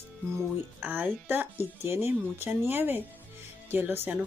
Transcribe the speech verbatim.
muy alta y tiene mucha nieve. Y el océano